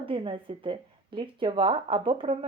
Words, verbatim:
одинадцяте. Ліктьова або промежна